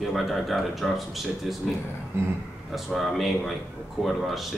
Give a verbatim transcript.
feel like I gotta drop some shit this week. Yeah. Mm-hmm. That's why I mean, like, record a lot of shit.